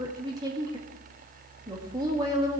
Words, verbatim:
What are we taking care of? You'll fool away a little